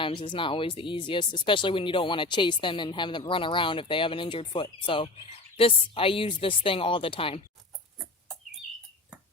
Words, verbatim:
is not always the easiest, especially when you don't want to chase them and have them run around if they have an injured foot. So this, I use this thing all the time.